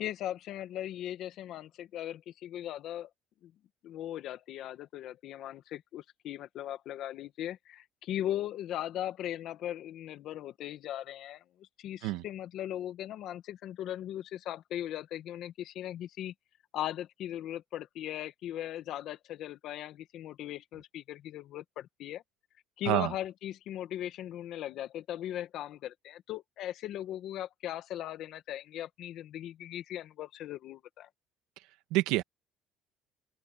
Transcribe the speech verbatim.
आपके हिसाब से मतलब ये जैसे मानसिक अगर किसी को ज़्यादा वो हो जाती है, आदत हो जाती है मानसिक उसकी मतलब आप लगा लीजिए कि वो ज़्यादा प्रेरणा पर निर्भर होते ही जा रहे हैं। उस चीज़ हुँ। से मतलब लोगों के ना मानसिक संतुलन भी उस हिसाब का ही हो जाता है कि उन्हें किसी न किसी आदत की ज़रूरत पड़ती है कि वह ज़्यादा अच्छा चल पाएँ या किसी मोटिवेशनल स्पीकर की ज़रूरत पड़ती है, कि वह हाँ। हर चीज़ की मोटिवेशन ढूँढने लग जाते हैं, तभी वह काम करते हैं। तो ऐसे लोगों को आप क्या सलाह देना चाहेंगे? अपनी ज़िंदगी के किसी अनुभव से ज़रूर बताएँ। देखिए